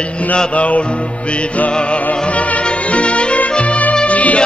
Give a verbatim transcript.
nada olvidar.